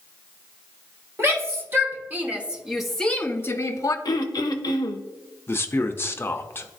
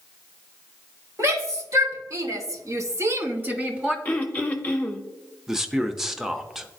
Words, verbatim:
Mister Penis, you seem to be point- The spirit stopped.